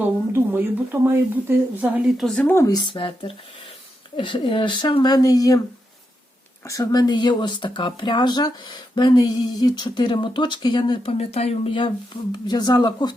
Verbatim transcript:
Думаю, бо то має бути взагалі-то зимовий светр. Ще в мене є, ще в мене є ось така пряжа. В мене її чотири моточки. Я не пам'ятаю, я в'язала кофту.